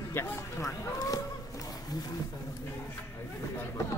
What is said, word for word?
Yes, come on.